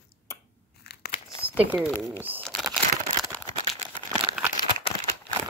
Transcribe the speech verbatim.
Stickers.